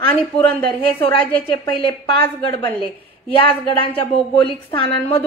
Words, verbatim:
आणि पुरंदर हे स्वराज्याचे पहिले पाच गड बनले। याच गडांच्या भौगोलिक स्थानांमधून